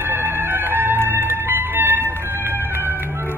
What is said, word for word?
(no speech)